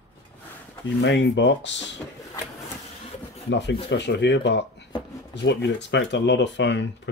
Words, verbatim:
the main box. Nothing special here, but it's what you'd expect. A lot of foam